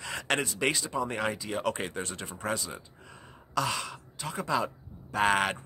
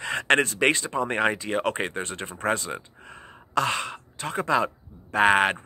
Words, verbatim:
And it's based upon the idea, okay, there's a different president. Ah, uh, talk about bad